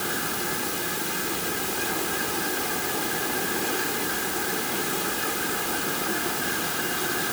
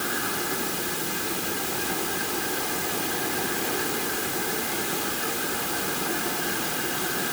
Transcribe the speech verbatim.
(no speech)